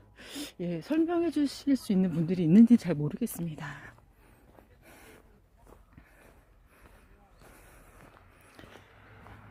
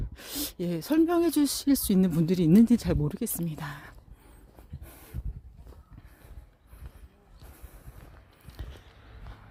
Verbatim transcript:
예, 설명해 주실 수 있는 분들이 있는지 잘 모르겠습니다.